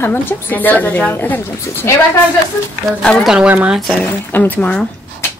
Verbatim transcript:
I'm gonna jumpsuit Saturday. I got a jumpsuit too. Everybody got a jumpsuit? I was gonna wear mine Saturday. I mean tomorrow.